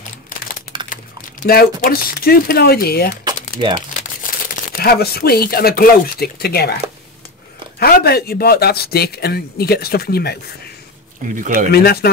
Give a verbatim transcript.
Now, what a stupid idea. Yeah. To have a sweet and a glow stick together. How about you bite that stick and you get the stuff in your mouth? And you'll be glowing. I mean, that's not